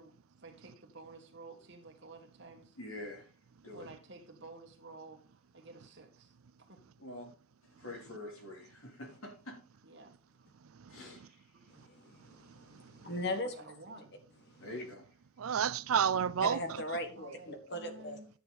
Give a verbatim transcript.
if I take the bonus roll, it seems like a lot of times yeah, do when it. I take the bonus roll, I get a six. Well, pray for a three. Yeah. And that is one. There you go. Well, that's tolerable. I have the right thing to put it with.